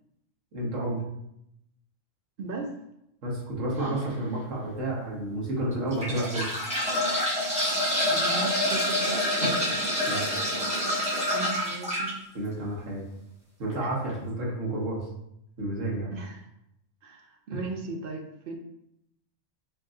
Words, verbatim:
امتى عمري. بس بس كنت بسمع بس عشان المقطع بتاع الموسيقى اللي في الاول بعد كده أحداث. ملهاش قصة لا لا، في ناس عمل حياتي سمعتها عافية عشان كنت راكب ميكروباص بمزاج يعني. ماشي طيب، فيلم.